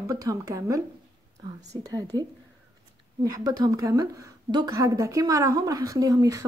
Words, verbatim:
حبتهم كامل. اه نسيت هذه، اني حبتهم كامل. دوك هكذا كيما راهم راح نخليهم يخ